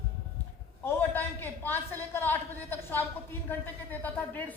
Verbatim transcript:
over time के पांच से लेकर आठ बजे तक शाम को तीन घंटे के देता था, डेढ़